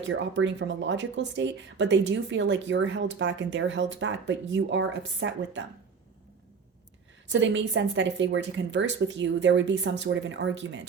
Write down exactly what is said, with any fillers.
you're operating from a logical state, but they do feel like you're held back and they're held back, but you are upset with them. So they may sense that if they were to converse with you, there would be some sort of an argument,